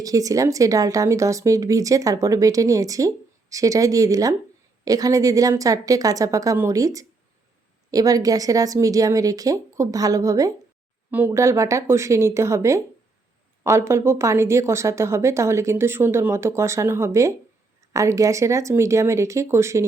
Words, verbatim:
দেখিয়েছিলাম সেই ডালটা আমি দশ মিনিট ভিজিয়ে তারপরে বেটে নিয়েছি, সেটাই দিয়ে দিলাম। এখানে দিয়ে দিলাম চারটে কাঁচা পাকা মরিচ। এবার গ্যাসের আঁচ মিডিয়ামে রেখে খুব ভালোভাবে মুগ ডাল বাটা কষিয়ে নিতে হবে। অল্প অল্প পানি দিয়ে কষাতে হবে, তাহলে কিন্তু সুন্দর মতো কষানো হবে। আর গ্যাসের আঁচ মিডিয়ামে রেখে কষিয়ে